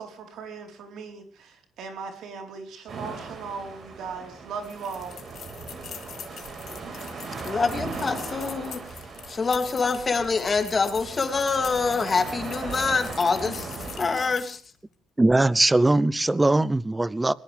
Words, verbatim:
for praying for me and my family. Shalom, shalom, you guys. Love you all. Love you, Apostle. Shalom, shalom, family, and double shalom. Happy new month, August first. Yeah, shalom, shalom. More love.